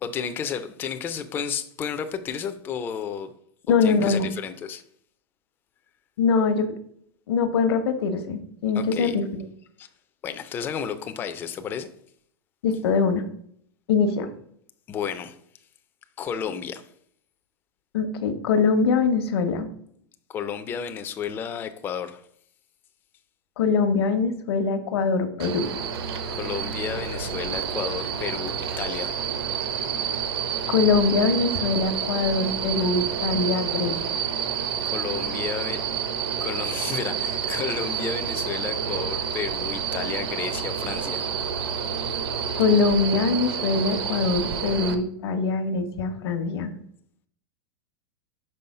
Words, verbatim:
O tienen que ser, tienen que ser, pueden, pueden repetirse o, o No, no, tienen que no, ser no. diferentes. No, yo, no pueden repetirse. Tienen que Ok. ser diferentes. Bueno, entonces hagámoslo con países, ¿te parece? Listo, de una. Inicia. Bueno, Colombia. Ok, Colombia, Venezuela. Colombia, Venezuela, Ecuador. Colombia, Venezuela, Ecuador, Perú. Colombia, Venezuela, Ecuador, Perú, Italia. Colombia, Venezuela, Ecuador, Perú, Italia, Grecia. Colombia, Ve- Colombia, espera, Colombia, Venezuela, Ecuador, Perú, Italia, Grecia, Francia. Colombia, Venezuela, Ecuador, Perú, Italia, Grecia, Francia.